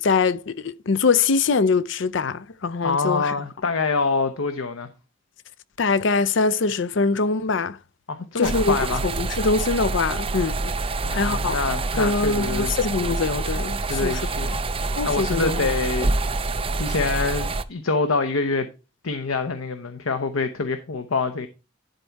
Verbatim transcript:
在你坐西线就直达，然后就还啊，大概要多久呢？大概三四十分钟吧。啊，这么就是你快吗？从市中心的话，嗯，还好，那那确实嗯，四十分钟左右，对，四十五十分钟，那我是不是四十分钟。得提前一周到一个月订一下他那个门票，会不会特别火爆这个？